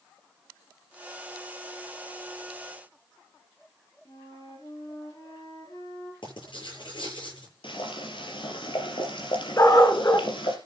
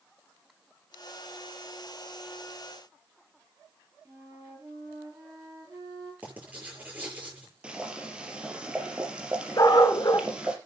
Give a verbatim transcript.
(no speech)